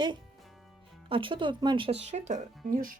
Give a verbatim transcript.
А що тут менше зшито, ніж